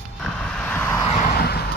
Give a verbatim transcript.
(no speech)